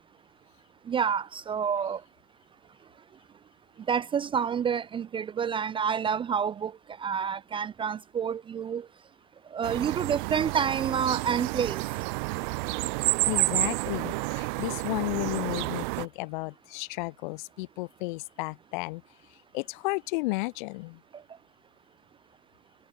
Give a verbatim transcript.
Yeah, so that's a sound uh, incredible, and I love how book uh, can transport you uh, you to different time uh, and place. Exactly. This one really made me think about the struggles people faced back then. It's hard to imagine.